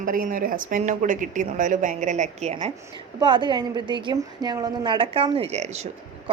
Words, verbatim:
നമ്പറിൽ നിന്ന് ഒരു ഹസ്ബൻഡിനെ കൂടെ കിട്ടി എന്നുള്ളതിൽ ഭയങ്കര ലക്കിയാണ്. അപ്പോൾ അത് കഴിഞ്ഞപ്പോഴത്തേക്കും ഞങ്ങളൊന്ന് നടക്കാമെന്ന് വിചാരിച്ചു.